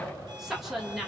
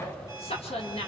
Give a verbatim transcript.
such a